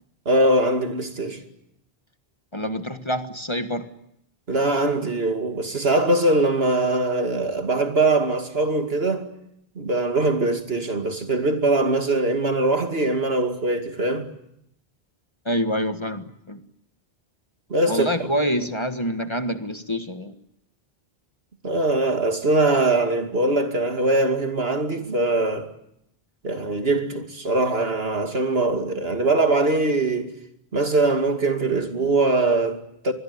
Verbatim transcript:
اه عندي بلاي ستيشن. ولا بتروح تلعب في السايبر؟ لا عندي، بس ساعات مثلا لما بحب ألعب مع أصحابي وكده بنروح البلاي ستيشن، بس في البيت بلعب مثلا يا إما أنا لوحدي يا إما أنا وإخواتي، فاهم؟ ايوه ايوه فاهم فاهم. بس والله كويس، عازم انك عندك بلاي ستيشن يعني. آه أصل أنا يعني بقول لك أنا هواية مهمة عندي، ف يعني جبته الصراحة يعني عشان ما يعني بلعب عليه مثلا ممكن في الأسبوع